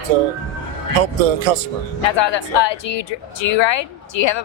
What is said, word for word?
to help the customer. That's awesome. So. Uh, do you do you ride? Do you have a